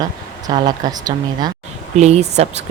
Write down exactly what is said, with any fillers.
చాలా కష్టం మీద. Please subscribe.